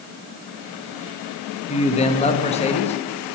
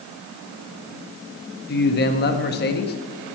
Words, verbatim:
Do you then love Mercedes?